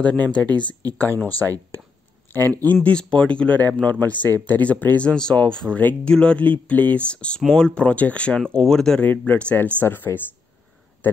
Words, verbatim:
Another name, that is echinocyte. And in this particular abnormal shape, there is a presence of regularly placed small projection over the red blood cell surface.